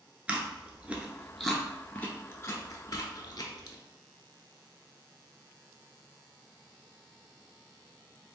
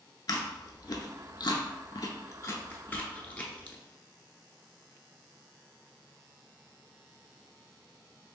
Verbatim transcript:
(no speech)